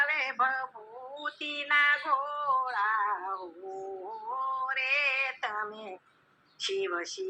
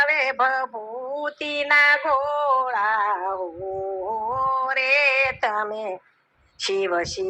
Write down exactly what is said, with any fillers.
આવે ભભૂતિના ગોળા રે તમે શિવ શિવ